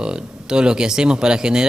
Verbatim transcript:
todo lo que hacemos para generar